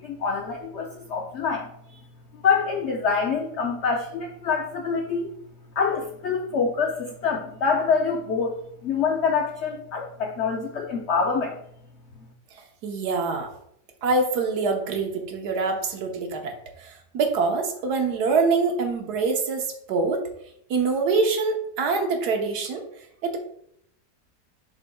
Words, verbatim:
online versus offline. But in designing compassionate flexibility and skill focused system that value both human connection and technological empowerment. Yeah, I fully agree with you. You're absolutely correct. Because when learning embraces both innovation and the tradition, it